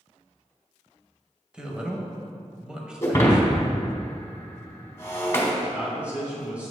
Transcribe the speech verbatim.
Still, I don't watch things. The opposition was